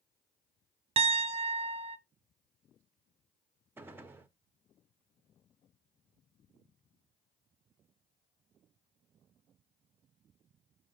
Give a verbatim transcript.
(no speech)